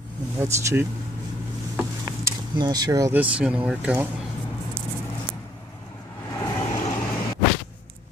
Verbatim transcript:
That's cheap. Not sure how this is going to work out.